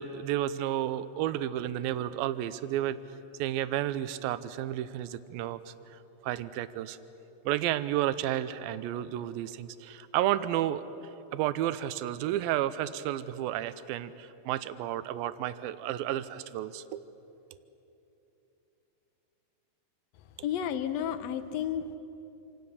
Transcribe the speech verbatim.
there was no older people in the neighborhood always, so they were saying, "Yeah, when will you stop this? When will you finish the you know firing crackers?" But again, you are a child and you do do these things. I want to know about your festivals. Do you have festivals before I explain much about about my fe- other other festivals? Yeah, you know, I think